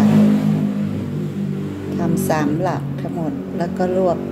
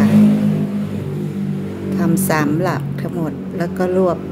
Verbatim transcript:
ทำสามหลักทั้งหมดแล้วก็ลวก